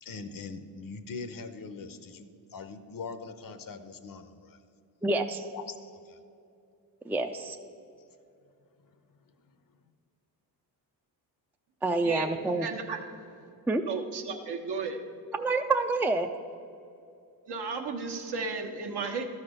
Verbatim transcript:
And and you did have your list. Did you are you you are going to contact Miz Mono, right? Yes. Okay. Yes. Uh, yeah, I'm going. Hmm? Oh, sorry, go ahead. Oh, no, you're fine. Go ahead. No, I was just saying in my head.